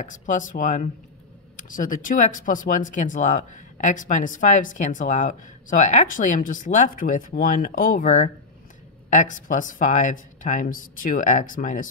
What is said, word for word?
x plus one. So the two x plus ones cancel out, x minus fives cancel out. So I actually am just left with one over x plus five times two x minus